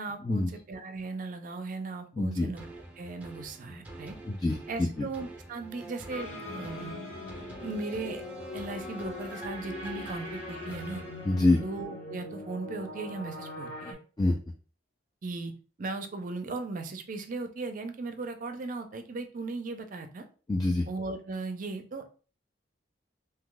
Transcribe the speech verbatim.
आपको उनसे हुँ। प्यार है, ना लगाव है, ना आपको उनसे जी। नफ़रत है, ना गुस्सा है, राइट? जी, जी, ऐसे जी। लोगों के साथ भी जैसे अ, मेरे एलआईसी ब्रोकर के साथ जितनी भी कॉन्फ्लिक्ट होती है ना, जी। वो या तो फ़ोन पे होती है या मैसेज पे होती है। हुँ, हुँ। कि मैं उसको बोलूँगी और मैसेज पे इसलिए होती है अगेन कि मेरे को रिकॉर्ड देना होता है कि भई तूने ये बताया था जी, जी। और ये तो